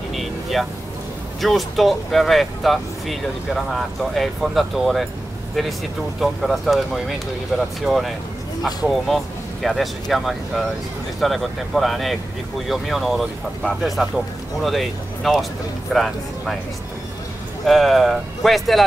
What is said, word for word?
in India. Giusto Perretta, figlio di Pieramato, è il fondatore dell'Istituto per la Storia del Movimento di Liberazione a Como, che adesso si chiama eh, Istituto di Storia Contemporanea e di cui io mi onoro di far parte. È stato uno dei nostri grandi maestri. Eh, questa è la